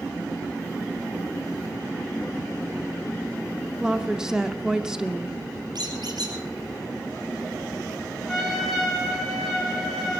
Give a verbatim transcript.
Lawford sat quite still.